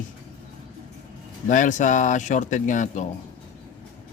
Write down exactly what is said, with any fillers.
Dahil sa shorted nga to,